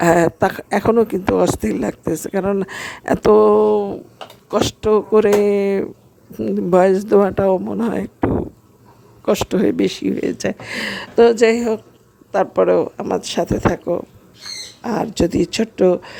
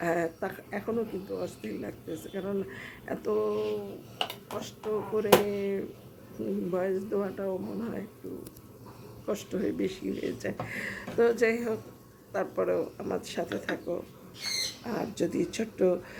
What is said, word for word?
তা এখনও কিন্তু অস্থির লাগতেছে, কারণ এত কষ্ট করে ভয়েস দেওয়াটাও মনে হয় একটু কষ্ট হয়ে বেশি হয়ে যায়। তো যাই হোক, তারপরেও আমার সাথে থাকো। আর যদি ছোট্ট